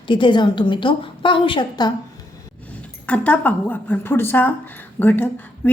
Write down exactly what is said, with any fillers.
तिथे जाऊन तुम्ही तो पाहू शकता. आता पाहू आपण पुढचा घटक.